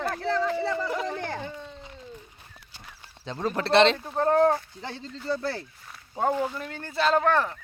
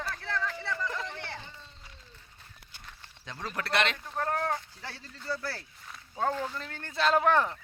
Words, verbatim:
જબરું ફટકારે તું કરો સીધા સીધું લીધું ભાઈ પાવ ઓગણીસ ની ચાલો પણ